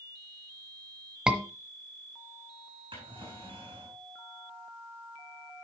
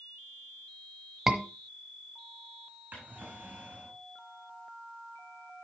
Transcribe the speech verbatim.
(no speech)